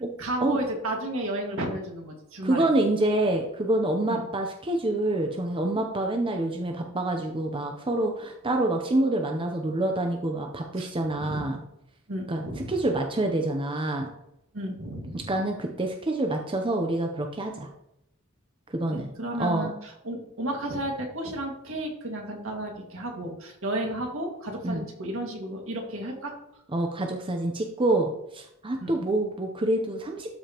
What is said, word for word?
뭐 가고 어? 이제 나중에 여행을 보내주는 거지. 주말에. 그거는 이제 그거는 엄마 아빠 스케줄 정해서 엄마 아빠 맨날 요즘에 바빠가지고 막 서로 따로 막 친구들 만나서 놀러 다니고 막 바쁘시잖아. 응. 그러니까 스케줄 맞춰야 되잖아. 응. 그러니까는 그때 스케줄 맞춰서 우리가 그렇게 하자. 그거는. 그러면 어. 오마카세 할 때 꽃이랑 케이크 그냥 간단하게 이렇게 하고 여행하고 가족 사진 응. 찍고 이런 식으로 이렇게 할까? 어 가족 사진 찍고 아 또 뭐 뭐 그래도 삼십